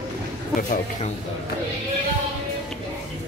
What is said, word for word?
If I'll count that.